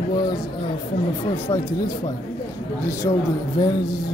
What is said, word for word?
was uh, from the first fight to this fight. Just showed the advantages